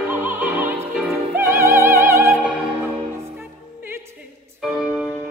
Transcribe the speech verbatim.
(no speech)